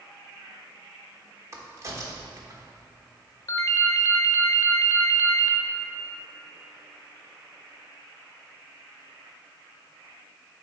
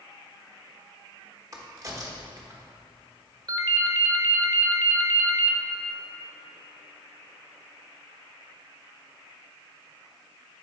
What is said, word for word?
(no speech)